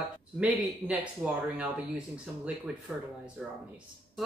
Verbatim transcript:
maybe next watering I'll be using some liquid fertilizer on these.